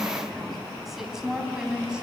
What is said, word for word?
Six more women.